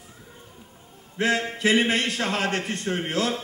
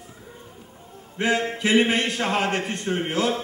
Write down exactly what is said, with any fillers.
ve kelime-i şehadeti söylüyor.